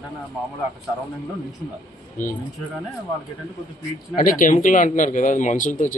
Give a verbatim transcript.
మామూలుగా అక్కడ సరౌండింగ్ లో నిల్చున్నారు. నిల్చోగానే వాళ్ళకి ఏంటంటే కొద్దిగా ఫీడ్స్ అంటే కెమికల్ అంటున్నారు కదా, అది మనుషులతో